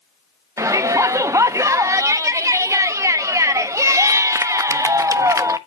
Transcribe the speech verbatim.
Hustle, hustle!